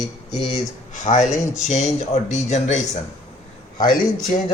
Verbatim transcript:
is Hylian change or degeneration. Hylian change